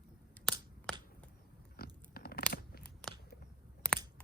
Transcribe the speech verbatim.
(no speech)